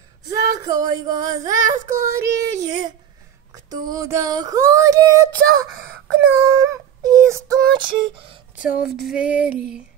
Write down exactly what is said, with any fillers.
Закрой глаза скорее, кто доходится к нам и стучится в двери.